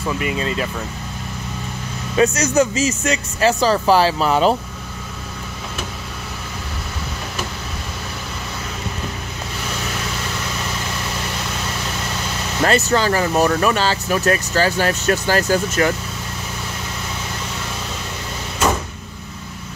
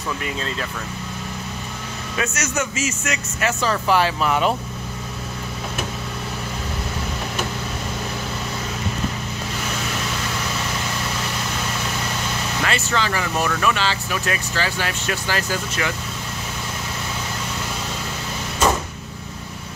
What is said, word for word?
one being any different. This is the V six S R five model. Nice strong running motor, no knocks, no ticks, drives nice, shifts nice as it should.